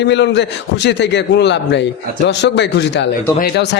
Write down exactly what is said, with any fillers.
মিলন যে খুশি থেকে কোনো লাভ নাই, দর্শক ভাই খুশি তাহলে তো ভাই এটাও